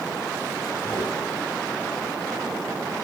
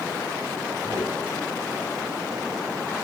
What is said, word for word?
(no speech)